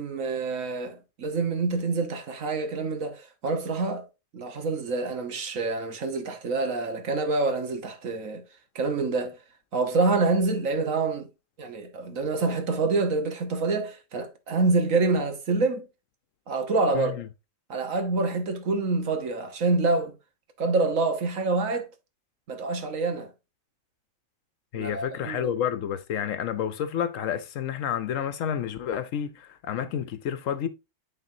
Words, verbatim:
آه، لازم إن أنت تنزل تحت حاجة كلام من ده. وأنا بصراحة لو حصل زي أنا مش أنا مش هانزل تحت بقى لا لا كنبة ولا هانزل تحت كلام من ده. هو بصراحة أنا هانزل لأن طبعًا يعني قدامنا مثلًا حتة فاضية قدام البيت حتة فاضية، فأنا هانزل جري من على السلم على طول على إمم، برّه، إمم. على أكبر حتة تكون فاضية، عشان لو لا قدّر الله في حاجة وقعت ما تُقعش عليّا أنا. هي ما فكرة حلوة برضو، بس يعني أنا بوصف لك على أساس إن إحنا عندنا مثلا مش بيبقى فيه أماكن كتير فاضية.